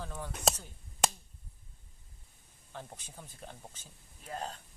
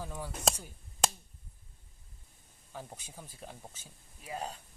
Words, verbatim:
one one three. Unboxing 係咪先？叫 unboxing。Yeah。